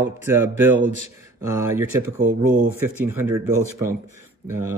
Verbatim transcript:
out uh, bilge uh, your typical Rule fifteen hundred bilge pump. Uh,